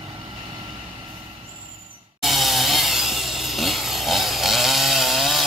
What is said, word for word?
(no speech)